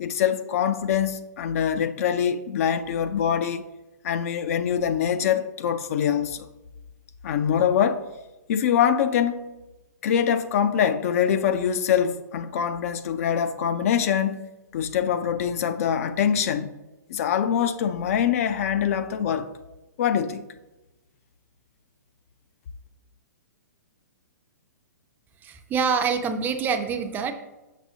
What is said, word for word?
It's self confidence and uh, literally blind to your body and when when you the nature thoughtfully also. And moreover, if you want to can create a complex to ready for yourself and confidence to grade of combination to step of routines of the attention is almost to mind a handle of the work. What do you think? Yeah, I'll completely agree with that.